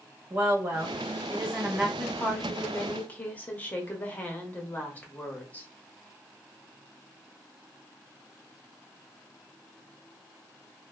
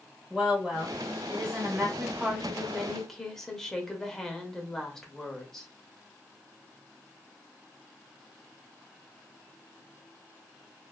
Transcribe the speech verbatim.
Well, well, it is an amecman party with many a kiss and shake of the hand and last words.